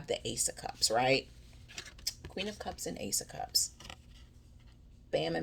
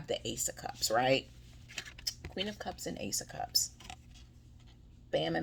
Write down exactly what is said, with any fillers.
the Ace of Cups, right? Queen of Cups and Ace of Cups. Bam and